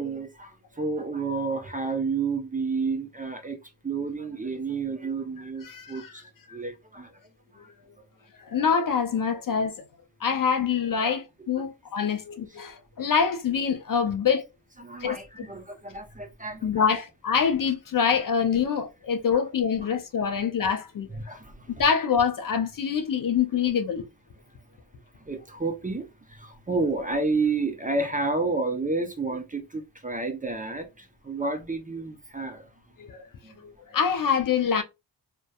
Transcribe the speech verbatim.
So, uh, have you been uh, exploring any other new foods lately? Not as much as I had liked to, honestly. Life's been a bit testing, but I did try a new Ethiopian restaurant last week. That was absolutely incredible. Ethiopia? Oh, I I have always wanted to try that. What did you have? I had a lamb